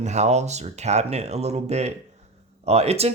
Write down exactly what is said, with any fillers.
house or cabinet a little bit. Uh, it's